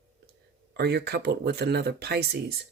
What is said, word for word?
or you're coupled with another Pisces,